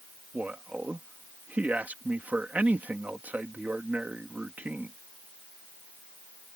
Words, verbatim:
Well, he asked me for anything outside the ordinary routine.